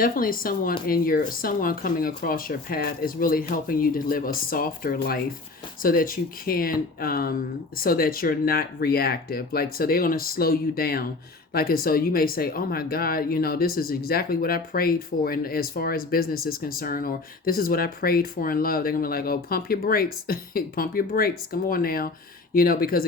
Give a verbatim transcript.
Definitely someone in your, someone coming across your path is really helping you to live a softer life so that you can, um, so that you're not reactive. Like, so they're going to slow you down. Like, and so you may say, oh my God, you know, this is exactly what I prayed for. And as far as business is concerned, or this is what I prayed for in love. They're going to be like, oh, pump your brakes, pump your brakes. Come on now, you know, because